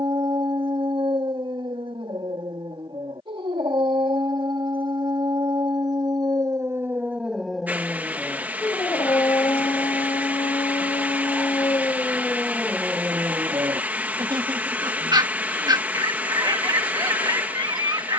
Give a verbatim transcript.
(no speech)